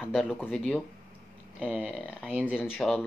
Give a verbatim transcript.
احضر لكم فيديو آه هينزل ان شاء الله